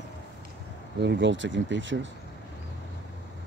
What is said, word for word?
Little girl taking pictures.